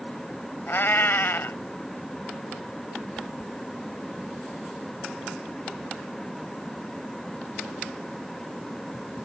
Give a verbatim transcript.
(no speech)